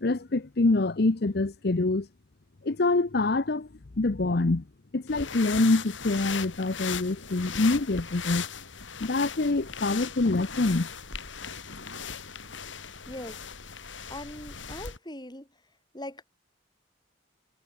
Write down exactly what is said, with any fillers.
respecting uh, each other's schedules. It's all part of the bond. It's like learning to care without always seeing immediate results. That's a powerful lesson. Yes, and I feel like